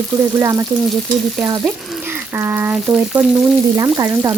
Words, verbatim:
পুরো এগুলো আমাকে নিজেকেই দিতে হবে। তো এরপর নুন দিলাম, কারণ